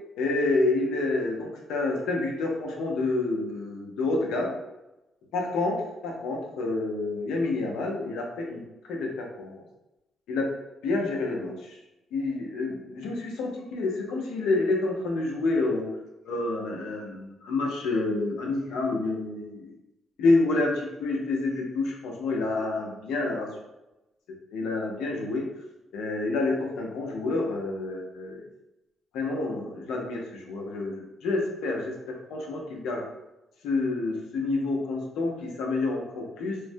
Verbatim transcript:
et il est donc c'est un c'est un buteur franchement de de haut de gamme. Par contre par contre, heu, Lamine Yamal, il a fait une très belle performance. Il a bien géré le match. Il, heu, je me suis senti qu'il c'est comme s'il est il était en train de jouer, heu heu, un un match, heu, amical ou bien il il déroulait un petit peu, il faisait des touches, franchement, il a bien assuré. C'est il a bien joué, heu, il a l'étoffe d'un grand joueur, heu, vraiment, heu, je l'admire ce joueur. Je je j'espère j'espère franchement qu'il garde ce ce niveau constant, qu'il s'améliore encore plus